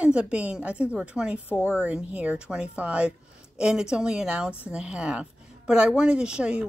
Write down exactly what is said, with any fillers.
ends up being, I think there were twenty-four in here, twenty-five, and it's only an ounce and a half. But I wanted to show you